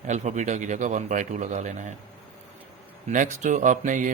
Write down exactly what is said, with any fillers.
Alpha beta की जगह one by two लगा लेना है। नेक्स्ट आपने ये